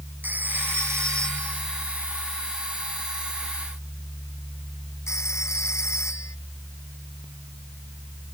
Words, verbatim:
(no speech)